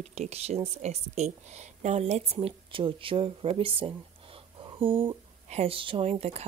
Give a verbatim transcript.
Predictions S A. Now let's meet Jojo Robinson, who has joined the